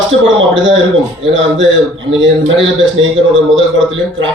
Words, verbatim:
கஷ்டப்படும் அப்படிதான் இருக்கும். ஏன்னா வந்து அன்னைக்கு மேடையில் பேசின இயக்கனோட முதல் படத்துலையும்